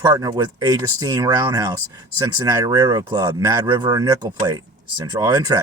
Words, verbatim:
partnered with Age of Steam Roundhouse, Cincinnati Railroad Club, Mad River and Nickel Plate, Central All In Track.